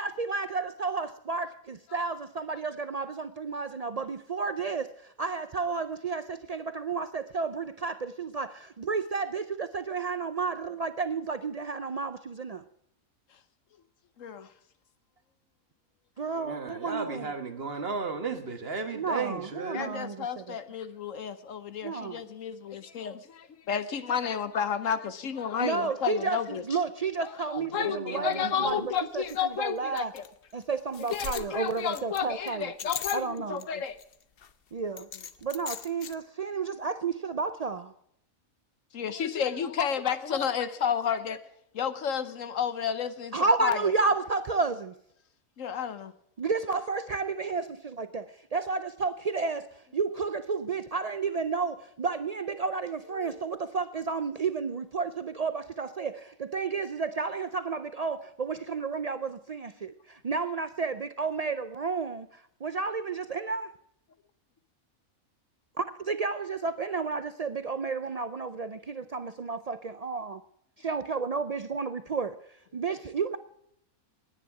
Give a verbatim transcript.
I see Lion because I just told her Spark and Styles and somebody else got them out. It's on three miles an hour. But before this, I had told her when she had said she can't get back in the room, I said, tell Bree to clap it. And she was like, Bree said this, you just said you ain't had no mind. Like that. And he was like, you didn't have no mind when she was in there. Girl. Girl. Man, y'all be having it going on on this bitch every no, day. Sure. That just her that miserable ass over there. No. She just miserable as hell. Better keep my name up out her mouth because she know I ain't no, play with no bitch. Look, she just told me to like, I got my own fucking kids. Don't play with me like that. And say something about Tyler or whatever. Don't play with me. Don't play that. Yeah. But no, she ain't just, she ain't even just asked me shit about y'all. Yeah, she said you came back to her and told her that your cousin them over there listening to How I knew y'all was her cousins? Yeah, I don't know. This is my first time even hearing some shit like that. That's why I just told Kid ass, you cougar tooth bitch. I didn't even know. Like, me and Big O not even friends. So what the fuck is I'm even reporting to Big O about shit y'all said? The thing is, is that y'all ain't here talking about Big O, but when she come in the room, y'all wasn't saying shit. Now when I said Big O made a room, was y'all even just in there? I don't think y'all was just up in there when I just said Big O made a room and I went over there and Kid was talking about some motherfucking, uh, she don't care what no bitch going to report. Bitch, you know.